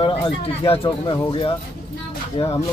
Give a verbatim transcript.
अल्टीकिया चौक में हो गया। यह हम लोग